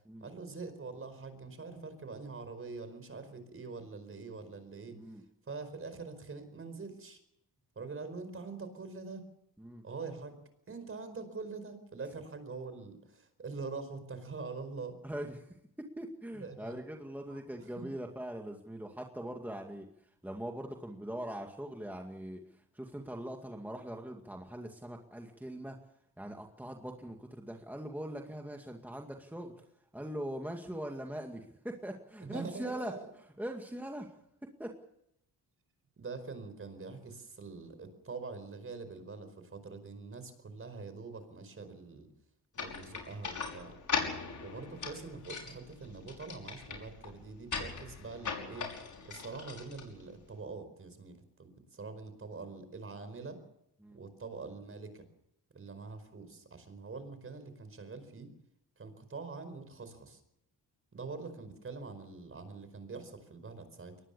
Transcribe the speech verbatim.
قال له زهقت والله يا حاج، مش عارف اركب انهي عربيه، ولا مش عارفه ايه، ولا اللي ايه ولا اللي ايه. مم. ففي الاخر اتخانق ما نزلش. الراجل قال له انت عندك كل ده؟ مم. اه يا حاج انت عندك كل ده. في الاخر الحاج هو ال- اللي راح واتكل على الله. أيوة. يعني كده اللقطة دي كانت جميلة فعلا يا زميلي. وحتى برضه يعني لما هو برضه كان بيدور على شغل، يعني شفت انت اللقطة لما راح للراجل بتاع محل السمك قال كلمة يعني قطعت بطني من كتر الضحك. قال له بقول لك ايه يا باشا، انت عندك شغل؟ قال له ماشي ولا مقلي؟ امشي يلا، امشي يلا. ده كان كان بيعكس ال- الطابع اللي غالب البلد في الفترة دي. الناس كلها يا دوبك ماشية بال باللي زقها وبتاع. وبرضه كويس انك قلت حتة ان ابوه طالع معاش مبكر. دي دي بتعكس بقى الايه، الصراع ما بين ال- الطبقات يا زميلي. الصراع بين الطبقة العاملة والطبقة المالكة اللي معاها فلوس. عشان هو المكان اللي كان شغال فيه كان قطاع عام متخصص. ده برضه كان بيتكلم عن ال... عن اللي كان بيحصل في البلد ساعتها.